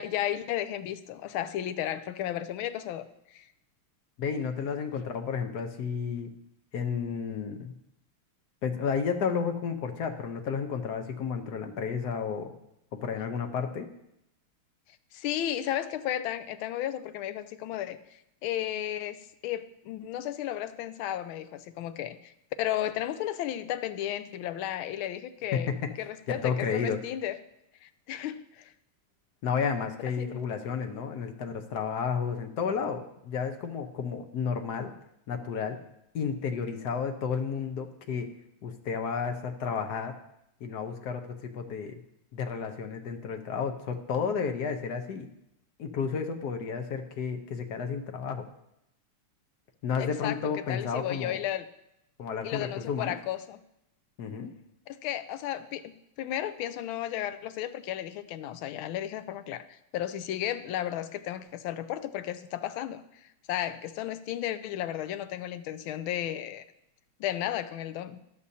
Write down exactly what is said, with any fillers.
ya ahí le dejé en visto, o sea, sí, literal, porque me pareció muy acosador. Ve, y no te lo has encontrado, por ejemplo, así en... Pues, ahí ya te hablo fue como por chat, pero no te lo has encontrado así como dentro de la empresa o, o por ahí en alguna parte. Sí, y ¿sabes qué fue tan, eh, tan odioso? Porque me dijo así como de, eh, s- eh, no sé si lo habrás pensado, me dijo así como que, pero tenemos una salidita pendiente y bla, bla, y le dije que, que Ya respete, todo que eso no es creído. Tinder. No, y además que hay Así. regulaciones, ¿no? En el, en los trabajos, en todo lado. Ya es como, como normal, natural, interiorizado de todo el mundo que usted va a trabajar y no a buscar otro tipo de, de relaciones dentro del trabajo. So, todo debería de ser así. Incluso eso podría hacer que, que se quedara sin trabajo. ¿No has de Exacto, ¿qué pronto tal si pensado voy yo y lo, como, como hablar y lo con recursos denuncio por humanos? acoso? Ujú. Es que, o sea, pi- primero pienso no llegar a los sellos porque ya le dije que no, o sea, ya le dije de forma clara. Pero si sigue, la verdad es que tengo que hacer el reporte porque se está pasando. O sea, que esto no es Tinder y la verdad yo no tengo la intención de, de nada con el don.